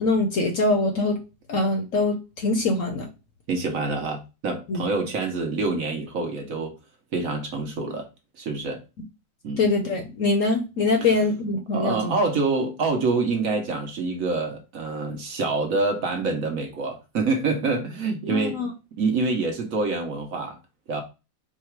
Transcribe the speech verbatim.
那种节奏我都呃都挺喜欢的。挺喜欢的哈。那朋嗯，友圈子六年以后也都非常成熟了，是不是？嗯。对对对，你呢？你那边你呃，朋友怎么样？澳洲澳洲应该讲是一个嗯、呃小的版本的美国，因为哦因因为也是多元文化，